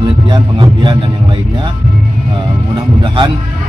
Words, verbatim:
penelitian, pengabdian dan yang lainnya. Uh, mudah-mudahan